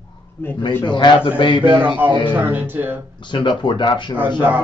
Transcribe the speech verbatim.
maybe have the baby and send up for adoption or something.